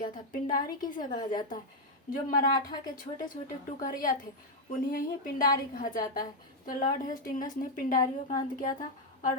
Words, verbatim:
था। पिंडारी किसे कहा जाता है? जो मराठा के छोटे छोटे टुकड़िया थे उन्हें ही पिंडारी कहा जाता है। तो लॉर्ड हेस्टिंग्स ने पिंडारियों का अंत किया था और